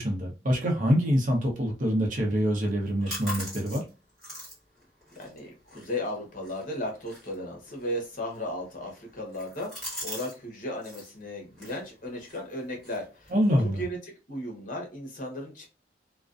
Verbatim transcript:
dışında başka hangi insan topluluklarında çevreye özel evrimleşme örnekleri var? Yani Kuzey Avrupalılarda laktoz toleransı ve Sahra altı Afrikalılarda orak hücre anemisine direnç öne çıkan örnekler. Allah Bu Allah. genetik uyumlar insanların